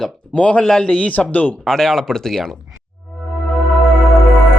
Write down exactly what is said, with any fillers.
മോഹൻലാലിൻ്റെ ഈ ശബ്ദവും അടയാളപ്പെടുത്തുകയാണ്.